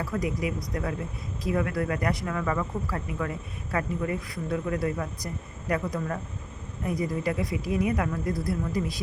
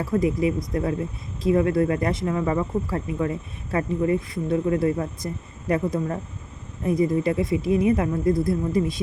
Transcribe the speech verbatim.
দেখো, দেখলেই বুঝতে পারবে কীভাবে দই পাতে। আসলে আমার বাবা খুব খাটনি করে খাটনি করে সুন্দর করে দই পাচ্ছে। দেখো তোমরা, এই যে দইটাকে ফেটিয়ে নিয়ে তার মধ্যে দুধের মধ্যে মিশিয়ে